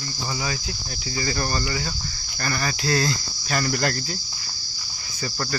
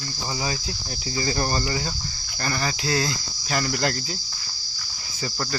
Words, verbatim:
भल होती ये भल रहा कहीं ये फैन भी लगी सेपटे